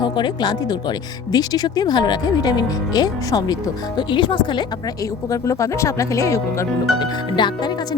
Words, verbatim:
করে, ক্লান্তি দূর করে, দৃষ্টিশক্তি ভালো রাখে, ভিটামিন এ সমৃদ্ধ। তো ইলিশ মাছ খেলে আপনারা এই উপকারগুলো পাবেন, শাপলা খেলে এই উপকারগুলো পাবেন। ডাক্তারের কাছে